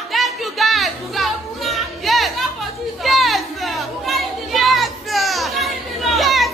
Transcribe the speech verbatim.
Thank you guys. Yes. Yes. Yes. Yes.